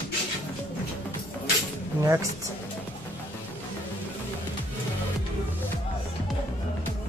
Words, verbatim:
Next.